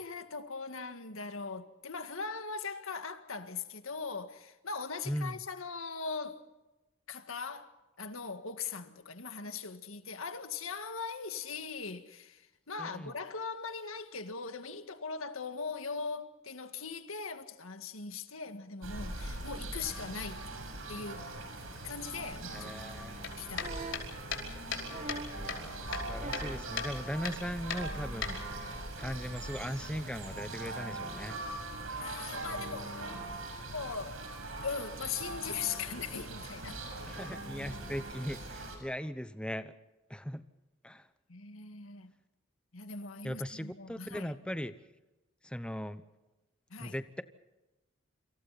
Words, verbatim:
いうとこなんだろうって、まあ不安は若干あったんですけど、まあ同じ会うん。社の方、あの奥さんとかにまあ話を聞いて、あ、でも治安はいいし、まあ娯うん。楽はあんまりないけど、でもいいところだと思うよっていうのを聞いて、もうちょっと安心して、まあでももう、もう行くしかないっていう感じで、まあ来たっていう。素晴らしいですね。多分旦那さんの多分感じもすごい安心感を与えてくれたんでしょうね。ああ、まあでも、もう、うん、まあ信じるしかないみたいな。いや、素敵。いや、いいですね。ええ、いや、でも、あゆやっぱ仕みさんも、事ってでもやっはい、ぱり、その、はい。絶対